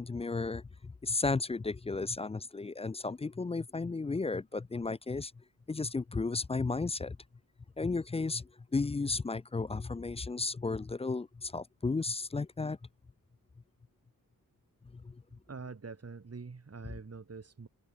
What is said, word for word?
the mirror. It sounds ridiculous, honestly, and some people may find me weird, but in my case, it just improves my mindset. Now, in your case, do you use micro affirmations or little self boosts like that? Uh, definitely. I've noticed